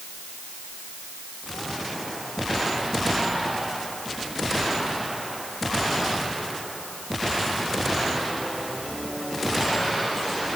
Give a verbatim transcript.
(no speech)